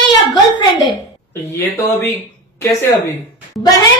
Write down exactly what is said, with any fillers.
या गर्लफ्रेंड है? ये तो अभी कैसे अभी? बहन